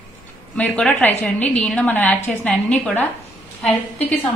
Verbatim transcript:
మీరు కూడా ట్రై చేయండి. దీనిలో మనం యాడ్ చేసిన అన్ని కూడా హెల్త్ కి